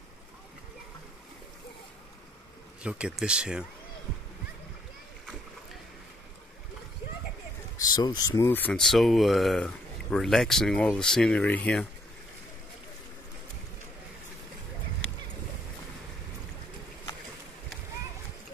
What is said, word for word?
Look at this here. So smooth and so uh, relaxing, all the scenery here.